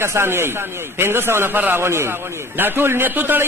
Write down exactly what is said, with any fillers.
کسان یې پنځه سوه نفر راغونی دا ټول نیتو تړي